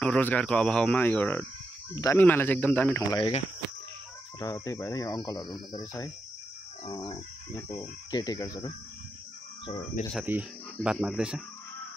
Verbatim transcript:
रोजगारको अभावमा यो दामी मलाई चाहिँ एकदम दामी ठाउँ लाग्यो क्या र त्यही भएर यहाँ अङ्कलहरू हुनुहुँदो रहेछ है यहाँको केयरटेकर्सहरू सो मेरो साथी बात मार्दैछ